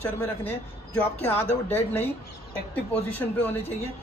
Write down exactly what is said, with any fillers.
में रखने हैं। जो आपके हाथ है वो डेड नहीं, एक्टिव पोजीशन पे होने चाहिए।